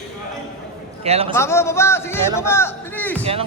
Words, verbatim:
Kaya lang kasi... Baba, baba! Sige, baba! Bilis! Kaya lang